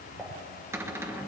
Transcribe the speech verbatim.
(no speech)